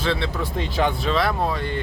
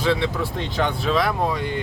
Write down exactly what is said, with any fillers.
Вже непростий час живемо і